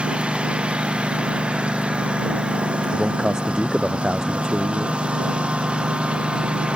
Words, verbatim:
It won't cost the Duke above a thousand or two a year.